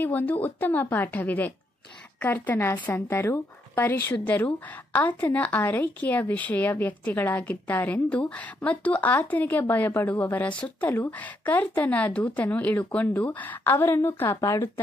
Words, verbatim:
ಒಂದು ಉತ್ತಮ ಪಾಠವಿದೆ. ಕರ್ತನ ಸಂತರು, ಪರಿಶುದ್ಧರು ಆತನ ಆರೈಕೆಯ ವಿಷಯ ವ್ಯಕ್ತಿಗಳಾಗಿದ್ದಾರೆಂದು ಮತ್ತು ಆತನಿಗೆ ಭಯಪಡುವವರ ಸುತ್ತಲೂ ಕರ್ತನ ದೂತನು ಇಳುಕೊಂಡು ಅವರನ್ನು ಕಾಪಾಡುತ್ತಾ